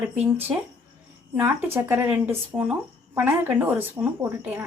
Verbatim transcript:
ஒரு பிஞ்சு நாட்டு சக்கரை ரெண்டு ஸ்பூனும் பனங்கற்கண்டு ஒரு ஸ்பூனும் போட்டுட்டேன்.